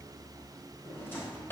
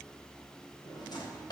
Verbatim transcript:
(no speech)